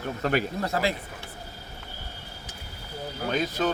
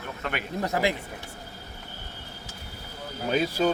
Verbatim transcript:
ಸಭೆಗೆ ನಿಮ್ಮ ಸಭೆಗೆ ಮೈಸೂರು